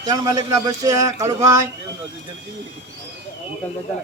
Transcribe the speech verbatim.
ત્રણ માલિકના બસ છે કાળુભાઈ